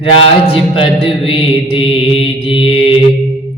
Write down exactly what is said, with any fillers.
राज पदवी दीजिए।